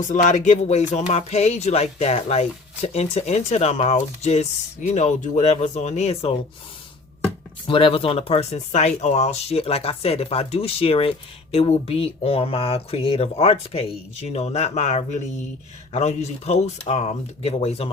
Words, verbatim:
a lot of giveaways on my page like that. Like, to enter into them, I'll just, you know, do whatever's on there. So, whatever's on the person's site, or I'll share. Like I said, if I do share it, it will be on my creative arts page. You know, not my really, I don't usually post um giveaways on my